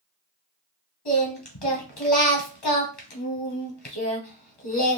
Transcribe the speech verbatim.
Sinterklaas kapoentje ligt